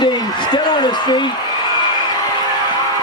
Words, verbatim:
Still on his feet.